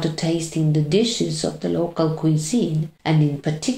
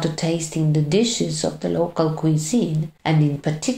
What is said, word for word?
to tasting the dishes of the local cuisine, and in particular